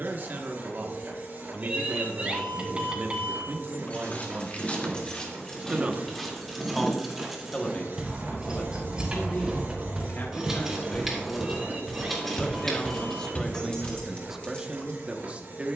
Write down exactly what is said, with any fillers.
very center of the rock, immediately underneath me, emitting the twinkling light of wonder. Sonoma, tall, elevated, but indeed, Captain Castlemate's blue eyes looked down on the stripling with an expression that was